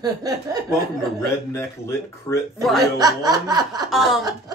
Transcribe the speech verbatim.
Welcome to Redneck Lit Crit three oh one. um,